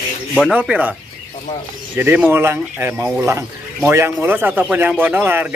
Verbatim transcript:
Bonol piro? Sama. Jadi mau ulang eh mau ulang. Mau yang mulus ataupun yang bonol harga